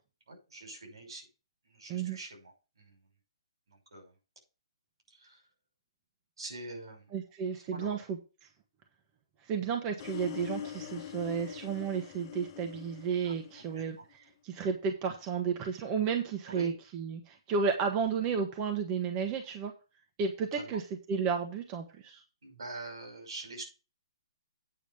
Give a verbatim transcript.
Ouais, je suis né ici. Je Mmh suis mh. chez moi. Mmh, donc heu c'est, hem, Et c'est c'est voilà. bien, faut c'est bien parce qu'il y a des gens qui se seraient sûrement laissés déstabiliser et qui auraient Complètement. qui seraient peut-être partis en dépression ou même qui Oui. seraient qui qui auraient abandonné au point de déménager, tu vois? Et peut-être que Totalement. c'était leur but en plus. Bah, je l'ai